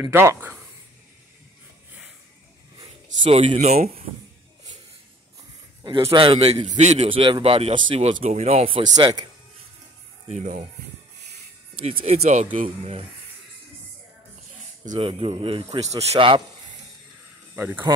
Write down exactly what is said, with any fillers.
dark. So, you know, I'm just trying to make this video so everybody y'all see what's going on for a second. You know, it's it's all good, man. It's all good. We're at Crystal Shop by the car.